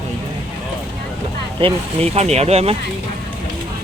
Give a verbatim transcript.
เต็มมีข้าวเหนียวด้วยไหม